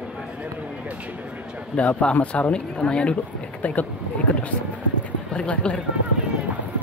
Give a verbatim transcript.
Ada Pak Ahmad Saroni, kita nanya dulu. Ya, kita ikut ikut terus. Lari lari lari.